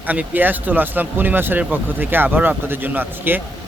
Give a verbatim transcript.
আমি পিয়াস চলে আসলাম পূর্ণিমা শাড়ির পক্ষ থেকে আবারও আপনাদের জন্য আজকে